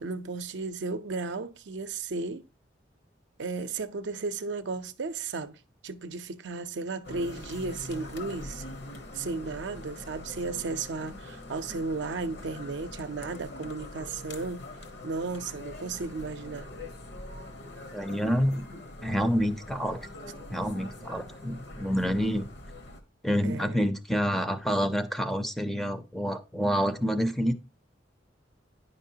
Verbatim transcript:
Eu não posso te dizer o grau que ia ser, é, se acontecesse um negócio desse, sabe? Tipo, de ficar, sei lá, três dias sem luz, sem nada, sabe? Sem acesso a, ao celular, à internet, a nada, a comunicação. Nossa, eu não consigo imaginar. Aí é realmente caótico, realmente caótico. No grande, eu É, acredito que a, a palavra caos seria uma, uma ótima definição